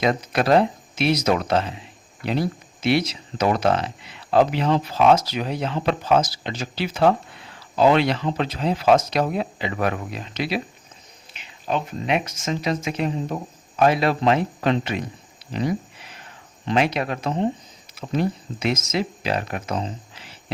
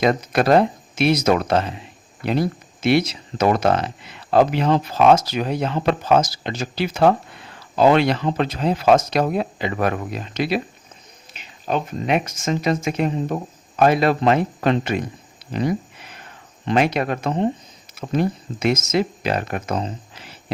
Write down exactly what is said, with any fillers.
क्या कर रहा है, तेज दौड़ता है, यानी तेज दौड़ता है। अब यहाँ फास्ट जो है, यहाँ पर फास्ट एडजेक्टिव था और यहाँ पर जो है फास्ट क्या हो गया, एडवर्ब हो गया। ठीक है, अब नेक्स्ट सेंटेंस देखें हम लोग, आई लव माई कंट्री, यानी मैं क्या करता हूँ, अपनी देश से प्यार करता हूँ।